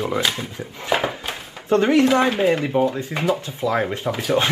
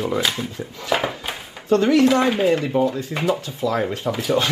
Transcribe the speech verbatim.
So the reason I mainly bought this is not to fly with, I'll be totally